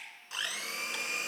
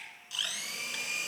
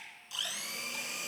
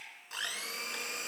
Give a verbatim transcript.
(no speech)